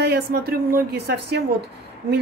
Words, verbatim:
Я смотрю, многие совсем вот